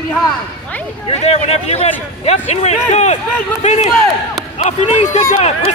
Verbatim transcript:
Behind. You're there whenever you're ready. Yep, in range, good. Finish. Off your knees, good job.